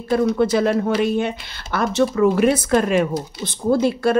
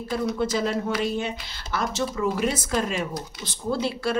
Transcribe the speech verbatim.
देखकर उनको जलन हो रही है, आप जो प्रोग्रेस कर रहे हो उसको देखकर